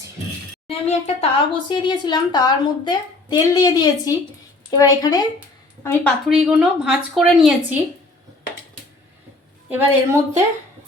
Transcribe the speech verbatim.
আমি একটা তাওয়া বসিয়ে দিয়েছিলাম, তাওয়ার মধ্যে তেল দিয়ে দিয়েছি। এবার এখানে আমি পাতুরিগুলো ভাঁজ করে নিয়েছি। এবার এর মধ্যে